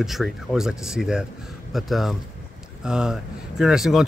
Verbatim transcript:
Good treat. I always like to see that. But um, uh, if you're interested in going